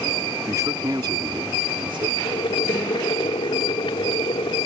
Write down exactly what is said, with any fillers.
You shook hands with me. That's it.